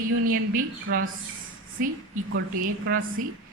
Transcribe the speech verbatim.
union B cross C equal to A cross C.